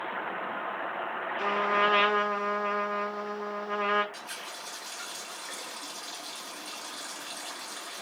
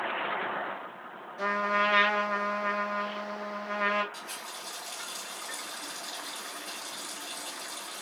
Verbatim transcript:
(no speech)